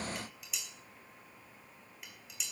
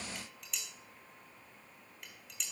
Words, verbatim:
(no speech)